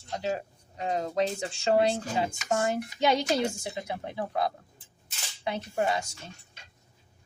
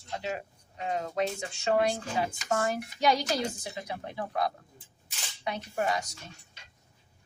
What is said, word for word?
other uh, ways of showing, that's fine. Yeah, you can use the circular template, no problem. Thank you for asking.